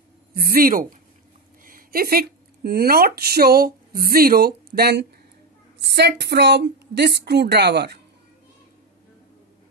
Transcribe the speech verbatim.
zero. If it not show zero, then set from this screwdriver.